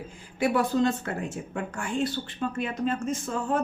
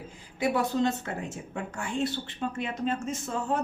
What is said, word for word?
ते बसूनच करायचे. पण काही सूक्ष्म क्रिया तुम्ही अगदी सहज